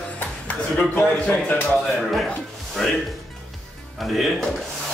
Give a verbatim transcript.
That's a good quality content right there. Ready? And here.